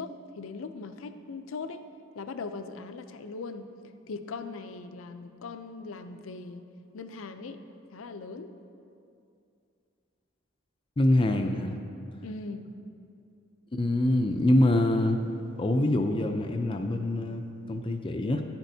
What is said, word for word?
thì đến lúc mà khách chốt ấy là bắt đầu vào dự án là chạy luôn. Thì con này là con làm về ngân hàng ấy, khá là lớn. Ngân hàng hả? Ừ. Ừ, nhưng mà ủa ví dụ giờ mà em làm bên công ty chị á